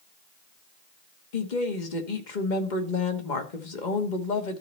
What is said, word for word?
He gazed at each remembered landmark of his own beloved